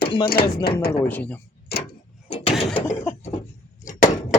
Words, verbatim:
мене з днем народження.